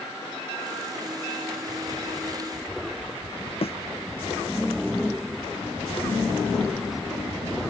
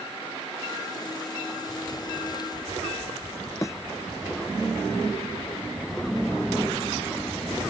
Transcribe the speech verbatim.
(no speech)